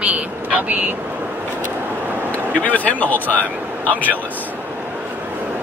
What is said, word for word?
Me. I'll be... You'll be with him the whole time. I'm jealous.